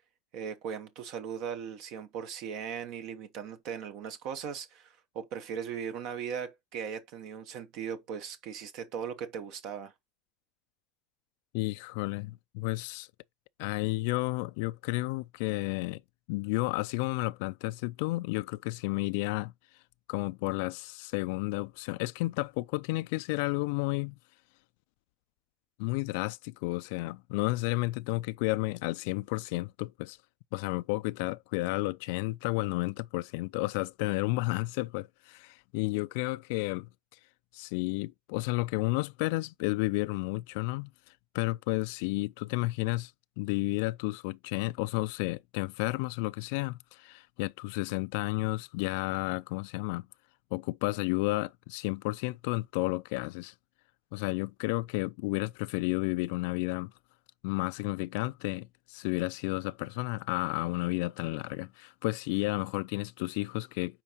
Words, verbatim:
eh, cuidando tu salud al cien por ciento y limitándote en algunas cosas? ¿O prefieres vivir una vida que haya tenido un sentido, pues que hiciste todo lo que te gustaba? Híjole, pues ahí yo, yo creo que yo, así como me lo planteaste tú, yo creo que sí me iría como por la segunda opción. Es que tampoco tiene que ser algo muy, muy drástico, o sea, no necesariamente tengo que cuidarme al cien por ciento, pues, o sea, me puedo cuidar, cuidar al ochenta o al noventa por ciento, o sea, es tener un balance, pues. Y yo creo que sí, o sea, lo que uno espera es, es vivir mucho, ¿no? Pero pues si tú te imaginas vivir a tus ochenta, o sea, o sea, te enfermas o lo que sea, y a tus sesenta años ya, ¿cómo se llama? Ocupas ayuda cien por ciento en todo lo que haces. O sea, yo creo que hubieras preferido vivir una vida más significante si hubieras sido esa persona a, a una vida tan larga. Pues sí, a lo mejor tienes tus hijos que